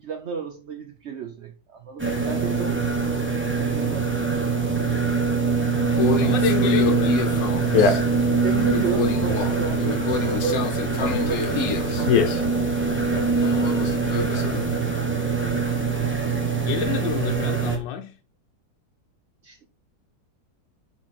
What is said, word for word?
ikilemler arasında gidip geliyor sürekli. Anladın mı? Ama dengeli yok. Yeah. Recording what? Recording the sounds that come into your ears. Yes. What was the purpose of it? Gelir ne durumda şu an tam maaş?